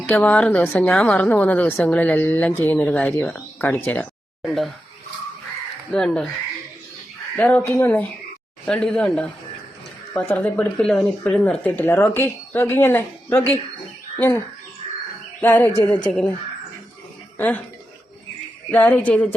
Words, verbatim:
മിക്കവാറും ദിവസം ഞാൻ മറന്നു പോകുന്ന ദിവസങ്ങളിലെല്ലാം ചെയ്യുന്നൊരു കാര്യം കാണിച്ചു തരാം. കണ്ടോ, ഇത് കണ്ടോ, ഇതാ റോക്കിങ് വന്നേ, കണ്ടോ, ഇത് കണ്ടോ, പത്രത്തിൽ പഠിപ്പില്ല, അവൻ ഇപ്പോഴും നിർത്തിയിട്ടില്ല. റോക്കി റോക്കിങ് വന്നേ, റോക്കി ഞാൻ ഇതാരോ ചെയ്ത് വെച്ചേക്കുന്നേ, ഏ ഇതാരോ ചെയ്ത് വെച്ച